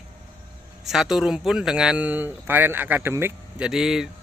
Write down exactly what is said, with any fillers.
satu rumpun dengan varian akademik. Jadi